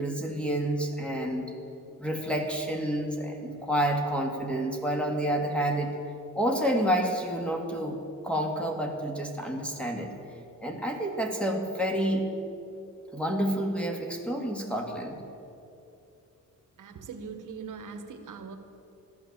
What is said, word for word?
resilience and reflections and quiet confidence, while on the other hand, it also invites you not to conquer but to just understand it. And I think that's a very wonderful way of exploring Scotland. Absolutely, you know, as the hour